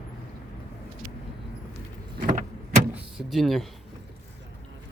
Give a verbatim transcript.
Сидіння